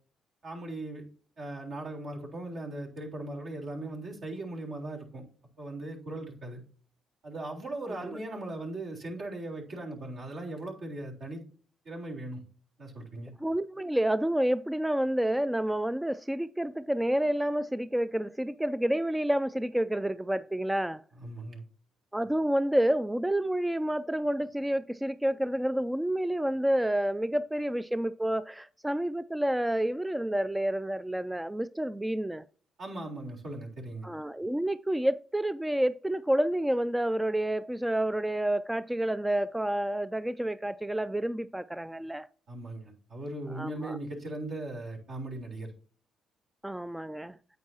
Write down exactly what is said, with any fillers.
Comedy அ நாடகமா இருக்கட்டும், இல்ல அந்த திரைப்படமா இருக்கட்டும், எல்லாமே வந்து சைகை மூலியமா தான் இருக்கும். அப்ப வந்து குரல் இருக்காது. அது அவ்வளோ ஒரு அருமையா உண்மதான். நம்மள வந்து சென்றடைய வைக்கிறாங்க பாருங்க. அதெல்லாம் எவ்வளோ பெரிய தனி திறமை வேணும். என்ன சொல்றீங்க? உண்மையிலே. அதுவும் எப்படின்னா வந்து, நம்ம வந்து சிரிக்கிறதுக்கு நேரம் இல்லாம சிரிக்க வைக்கிறது, சிரிக்கிறதுக்கு இடைவெளி இல்லாம சிரிக்க வைக்கிறது இருக்கு பார்த்தீங்களா? ஆமாங்க. அதுவும் வந்து உடல் மொழிய மாத்திரம் கொண்டு சிரி வைக்க சிரிக்க வைக்கிறதுங்கிறது உண்மையிலேயே வந்து மிகப்பெரிய விஷயம். இப்போ சமீபத்தில இவரு இருந்தார்ல, இறந்தார்ல அந்த மிஸ்டர் பீன்னு. ஆமா, ஆமாங்க. சொல்லுங்க. தெரியுங்க. ஆ இன்னைக்கும் எத்தன பே எத்தன குழந்தைங்க வந்து அவருடைய எபிசோ அவருடைய காட்சிகள் அந்த கா நகைச்சுவை காட்சிகள விரும்பி பார்க்குறாங்கல்ல. ஆமாங்க. அவரு உண்மையாலுமே ஆமா. மிகச்சிறந்த காமெடி நடிகர். ஆமாங்க.